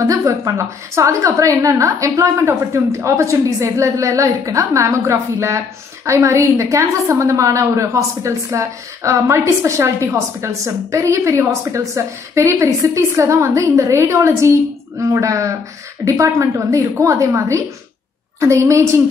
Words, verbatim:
வந்து ஒர்க் பண்ணலாம். ஸோ அதுக்கப்புறம் என்னன்னா எம்ப்ளாய்மெண்ட் ஆப்பர்ச்சுனிட்டி ஆப்பர்ச்சுனிட்டிஸ் எதுல இதுல எல்லாம் இருக்குன்னா மேமோகிராஃபில, அது மாதிரி இந்த கேன்சர் சம்பந்தமான ஒரு ஹாஸ்பிட்டல்ஸ்ல, மல்டி ஸ்பெஷாலிட்டி ஹாஸ்பிட்டல்ஸ், பெரிய பெரிய ஹாஸ்பிட்டல்ஸ், பெரிய பெரிய சிட்டிஸ்ல தான் வந்து இந்த ரேடியாலஜி டிபார்ட்மெண்ட் வந்து இருக்கும். அதே மாதிரி அந்த இமேஜிங்